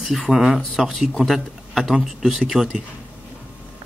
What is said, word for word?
six fois un, sortie, contact, attente de sécurité.